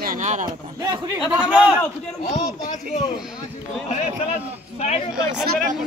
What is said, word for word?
पांच गो। अरे चला साइड में